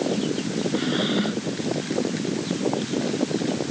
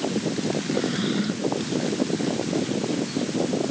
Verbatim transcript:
(no speech)